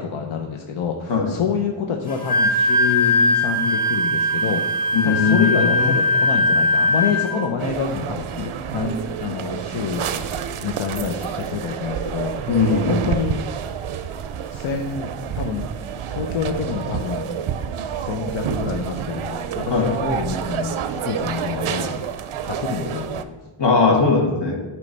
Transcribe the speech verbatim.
とかになるんですけど、はい、そういう子たちは多分週に、さんで来るんですけど、多分それ以外はほぼ来ないんじゃないかな。マネーそこのマネージャーがあの週にかいぐらいしか来てくれないけど、うん、本当に千多分東京だけでも多分せんにひゃくぐらいなんで、そこで多いんですよね。ああ、そうなんですね。